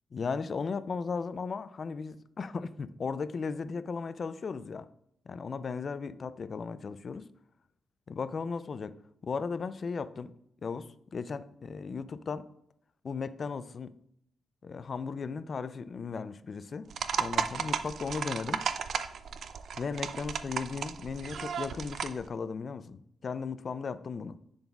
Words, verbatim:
Yani işte onu yapmamız lazım ama hani biz oradaki lezzeti yakalamaya çalışıyoruz ya. Yani ona benzer bir tat yakalamaya çalışıyoruz. E bakalım nasıl olacak. Bu arada ben şey yaptım Yavuz. Geçen e, YouTube'dan bu McDonald's'ın e, hamburgerinin tarifini vermiş birisi. Ondan sonra mutfakta onu denedim. Ve McDonald's'ta yediğim menüye çok yakın bir şey yakaladım biliyor musun? Kendi mutfağımda yaptım bunu.